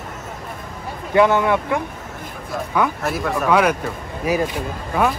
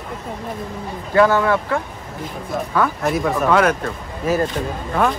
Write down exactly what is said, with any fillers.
क्या नाम है आपका? हाँ, हरि प्रसाद। कहाँ रहते हो? यहीं रहते हो। कहाँ?